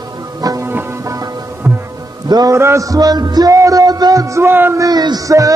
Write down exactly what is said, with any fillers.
د ورځ ول تیاره د ځوانۍ